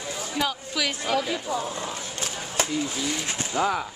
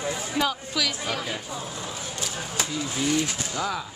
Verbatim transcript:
No, please. Okay. T V. Ah.